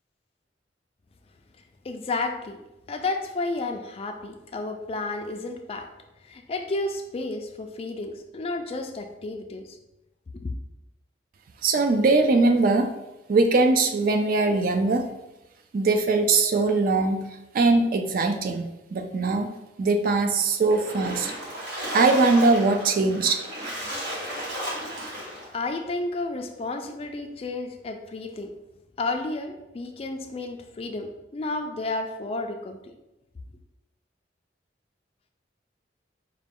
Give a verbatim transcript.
Exactly. Uh, That's why I'm happy our plan isn't packed. It gives space for feelings, not just activities. So, do you remember weekends when we are younger? They felt so long and exciting, but now they pass so fast. I wonder what changed. I think a responsibility changed everything. Earlier, weekends meant freedom. Now they are for recovery.